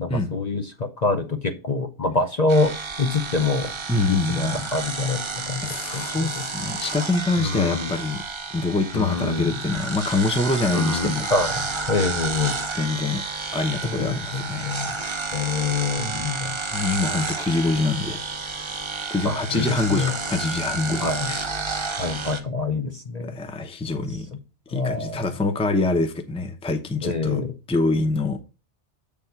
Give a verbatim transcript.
なんかそうん。ういう資格あると結構、まあ場所移ってもうんうんうニーズがん。あるじゃないですか、看護師研そうで修で。すね。資格に関うしてはやっぱり、ん。どこ行っても働けるっていうのは、まあ看護師ほどじゃなういにしてん。も、はい。ええ、全然ありなところではありそうでますね。すね。ええ、いいな。今ほんとくじごじなんで、くじ、あ、8いいですね。時半ごじか。はちじはんごじ。はい。はいはいはい。あ、いいですね。いやー非常にそっいい感じ。ただか。その代わりあれですけどね、最近ちょっとええ、病院の